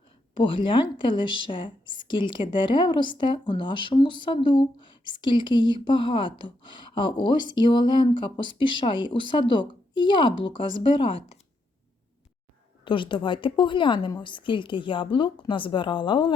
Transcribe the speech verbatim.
Погляньте лише, скільки дерев росте у нашому саду, скільки їх багато. А ось і Оленка поспішає у садок яблука збирати. Тож давайте поглянемо, скільки яблук назбирала Оленка.